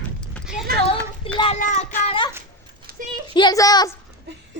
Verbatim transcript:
Y el Sebas.